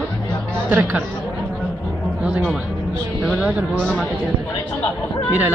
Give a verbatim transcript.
Tres cartas. No tengo más. De verdad que el juego no más que tiene tres. Mira,